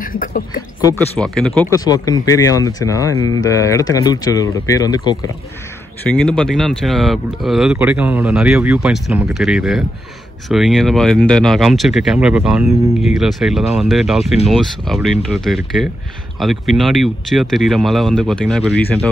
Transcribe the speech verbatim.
Coaker's walk. இந்த கோக்கர்ஸ் வாக்குன்னு பேர் ஏன் வந்துச்சுன்னா இந்த இடத்த கண்டுபிடிச்சவரோட பேர் வந்து கோக்கரா. ஸோ இங்கேருந்து பார்த்தீங்கன்னா அதாவது கொடைக்கானலோட நிறைய வியூ பாயிண்ட்ஸ் நமக்கு தெரியுது. ஸோ இங்கேருந்து இந்த நான் காமிச்சிருக்க கேமரா இப்போ காண்கிற சைடில் தான் வந்து டால்ஃபின் நோஸ் அப்படின்றது இருக்குது. அதுக்கு பின்னாடி உச்சியாக தெரிகிற மலை வந்து பார்த்திங்கன்னா இப்போ ரீசெண்டாக